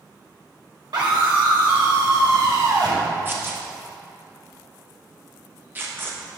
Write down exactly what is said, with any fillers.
(no speech)